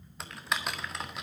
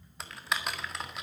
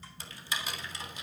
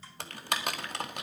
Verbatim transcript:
(no speech)